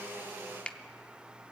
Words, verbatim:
(no speech)